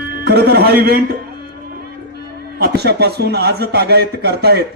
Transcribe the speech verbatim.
खरं तर हा इव्हेंट आतापासून आज तागायत करतायत